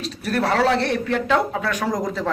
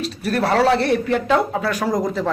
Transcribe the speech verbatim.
যদি ভালো লাগে এই পিআরটাও আপনারা সংগ্রহ করতে পারেন।